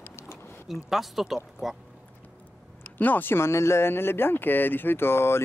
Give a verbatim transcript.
Impasto top qua. No, sì, ma nelle, nelle bianche di solito